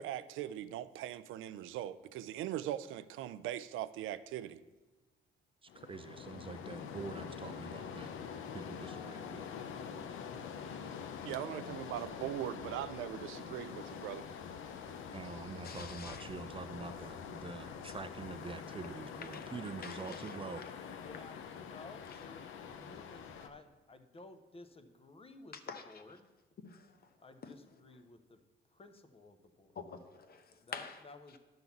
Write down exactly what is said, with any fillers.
activity, don't pay them for an end result, because the end result's going to come based off the activity. It's crazy. It sounds like that board I was talking about. Yeah, I don't know anything about a board, but I've never disagreed with you, brother. Um, I'm not talking about you. I'm talking about the, the tracking of the activities, repeating the results as well. I, I don't disagree with the board. I disagree with the principle of the board. That, that was